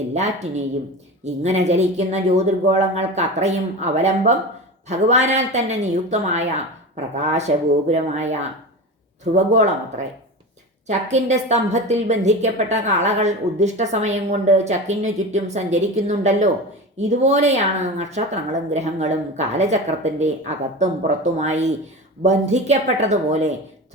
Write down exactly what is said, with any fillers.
എല്ലാറ്റിനെയും. ഇങ്ങനെ ചലിക്കുന്ന ജ്യോതിർഗോളങ്ങൾക്ക് അത്രയും അവലംബം ഭഗവാനാൽ തന്നെ നിയുക്തമായ പ്രകാശഗോപുരമായ ധ്രുവഗോളമത്രേ. ചക്കിൻ്റെ സ്തംഭത്തിൽ ബന്ധിക്കപ്പെട്ട കാളകൾ ഉദ്ദിഷ്ട സമയം കൊണ്ട് ചക്കിനു ചുറ്റും സഞ്ചരിക്കുന്നുണ്ടല്ലോ. ഇതുപോലെയാണ് നക്ഷത്രങ്ങളും ഗ്രഹങ്ങളും കാലചക്രത്തിൻ്റെ അകത്തും പുറത്തുമായി ബന്ധിക്കപ്പെട്ടതുപോലെ